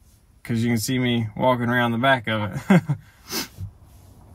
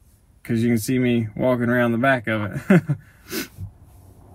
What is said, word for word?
because you can see me walking around the back of it.